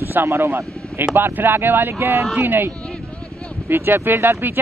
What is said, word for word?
summer Umar एक बार फिर आगे वाली गेंद जी नहीं, पीछे फील्डर पीछे